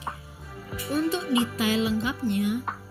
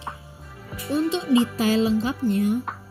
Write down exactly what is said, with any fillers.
Untuk detail lengkapnya,